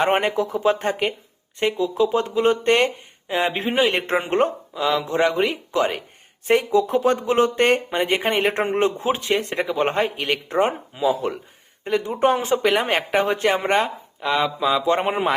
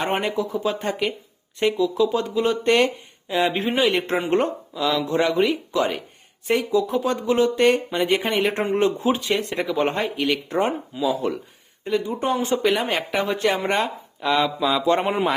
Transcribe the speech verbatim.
আরও অনেক কক্ষপথ থাকে। সেই কক্ষপথগুলোতে বিভিন্ন ইলেকট্রনগুলো ঘোরাঘুরি করে। সেই কক্ষপথগুলোতে মানে যেখানে ইলেকট্রনগুলো ঘুরছে সেটাকে বলা হয় ইলেকট্রন মহল। তাহলে দুটো অংশ পেলাম, একটা হচ্ছে আমরা পরমাণুর